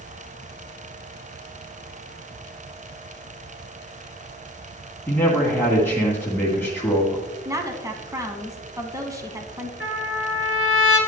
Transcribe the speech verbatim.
He never had a chance to make a stroke. Not of half crowns, of those she had plenty.